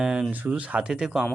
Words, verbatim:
শুধু সাথে থেকো।